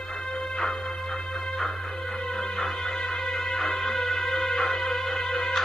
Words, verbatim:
(no speech)